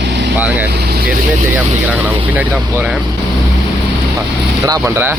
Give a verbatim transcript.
பாருங்கள் எதுவுமே தெரியாமல் நிற்கிறாங்க. நம்ம பின்னாடி தான் போகிறேன். என்னடா பண்ணுற?